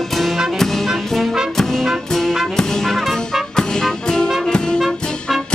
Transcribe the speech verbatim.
(no speech)